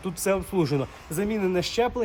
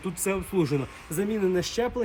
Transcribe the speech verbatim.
Тут все обслужено. Замінене щеплення.